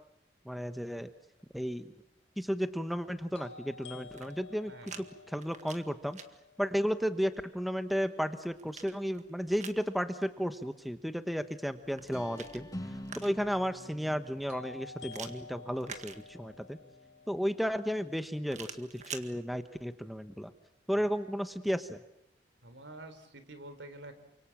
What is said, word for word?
মানে যে এই কিছু যে টুর্নামেন্ট হতো না, ক্রিকেট টুর্নামেন্ট টুর্নামেন্ট যদি আমি কিছু খেলাধুলা কমই করতাম, বাট এগুলোতে দুই একটা টুর্নামেন্টে পার্টিসিপেট করছি, এবং মানে যেই দুইটাতে পার্টিসিপেট করছি বুঝছি দুইটাতেই আর কি চ্যাম্পিয়ন ছিলাম আমাদের টিম। তো ওইখানে আমার সিনিয়র জুনিয়র অনেকের সাথে বন্ডিংটা ভালো হয়েছে ওই সময়টাতে। তো ওইটা আর কি আমি বেশ এনজয় করছি বুঝছিস, যে নাইট ক্রিকেট টুর্নামেন্ট গুলা। তোর এরকম কোনো স্মৃতি আছে? আমার স্মৃতি বলতে গেলে